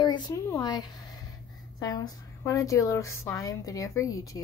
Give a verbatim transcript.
The reason why I want to do a little slime video for YouTube